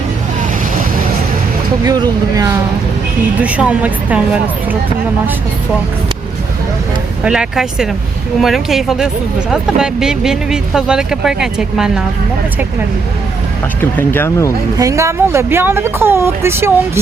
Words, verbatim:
Çok yoruldum ya. Bir duş almak istiyorum böyle suratımdan aşağı su aksın. Öyle arkadaşlarım. Umarım keyif alıyorsunuzdur. Aslında ben, beni bir pazarlık yaparken çekmen lazım ama çekmedim. Aşkım hengame oluyor. Hengame oluyor. Bir anda bir kalabalıklaşıyor on kişi.